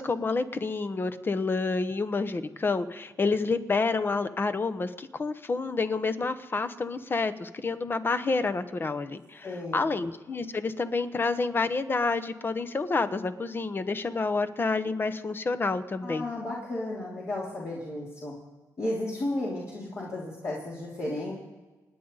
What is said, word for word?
como alecrim, hortelã e o manjericão, eles liberam al- aromas que confundem ou mesmo afastam insetos, criando uma barreira natural ali. Além Certo. disso, eles também trazem variedade e podem ser usadas na cozinha, deixando a horta ali mais funcional também. Ah, bacana, legal saber disso. E existe um limite de quantas espécies diferentes